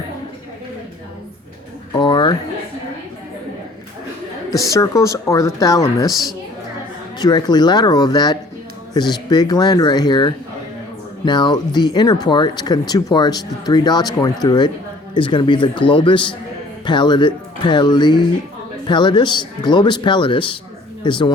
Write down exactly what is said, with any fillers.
are the circles are the thalamus. Directly lateral of that is this big gland right here. Now the inner part, it's cut in two parts, the three dots going through it, is going to be the globus pallid, palli, pallidus. Globus pallidus is the one